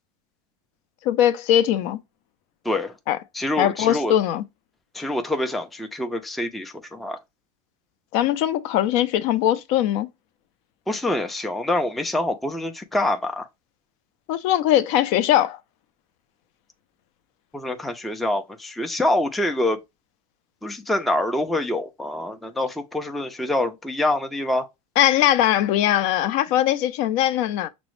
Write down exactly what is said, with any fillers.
Quebec City 吗？对，还其实我还是波其实我士顿啊？其实我特别想去 Quebec City，说实话，咱们真不考虑先去趟波士顿吗？波士顿也行，但是我没想好波士顿去干嘛。波士顿可以看学校，波士顿看学校吗？学校这个不是在哪儿都会有吗？难道说波士顿的学校有不一样的地方？啊，那当然不一样了，哈佛那些全在那呢。